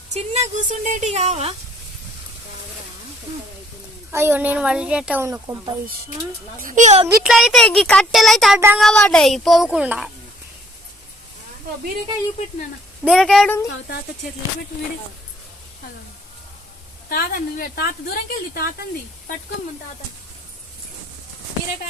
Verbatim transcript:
చిన్న కూసుండేటి కావా? అయ్యో నేను వదిలేట ఉన్న కొంప అయ్యో గిట్ల అయితే కట్టెలు అయితే అడ్డంగా పడ్డాయి పోకుండా. బీరకాయ చూపెట్టినా బీరకాయ తాత చేతిలో పెట్టి తాత నువ్వే తాత దూరంకి వెళ్ళి తాతంది పట్టుకోమని తాత బీరకాయ